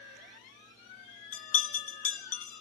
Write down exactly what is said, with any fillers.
(no speech)